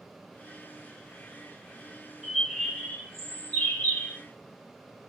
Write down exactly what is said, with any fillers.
(no speech)